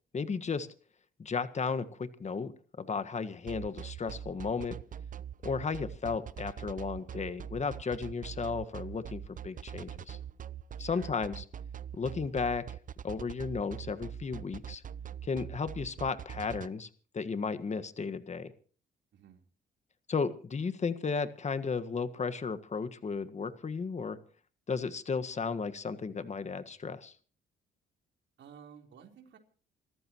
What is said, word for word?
Maybe just jot down a quick note about how you handled a stressful moment or how you felt after a long day without judging yourself or looking for big changes. Sometimes looking back over your notes every few weeks can help you spot patterns that you might miss day to day. Mhm. So, do you think that kind of low pressure approach would work for you, or does it still sound like something that might add stress? Um, well, I think